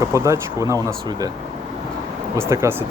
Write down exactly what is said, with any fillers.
По датчику вона у нас уйде. Ось така ситуація.